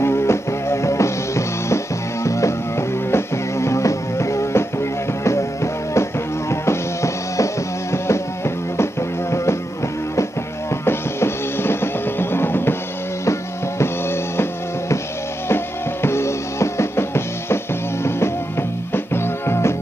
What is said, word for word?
(no speech)